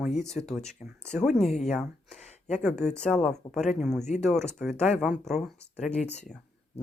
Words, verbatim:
Мої цвіточки. Сьогодні я, як і обіцяла в попередньому відео, розповідаю вам про стреліцію.